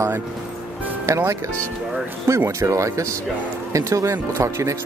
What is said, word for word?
and like us. We want you to like us. Until then, we'll talk to you next week.